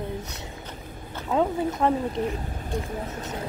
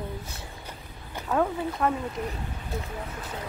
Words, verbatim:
I don't think climbing a gate is necessary.